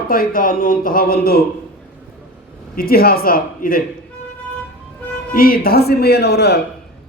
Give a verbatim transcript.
ಇದ್ದ ಅನ್ನುವಂತಹ ಒಂದು ಇತಿಹಾಸ ಇದೆ. ಈ ದಾಸಿಮಯ್ಯನವರ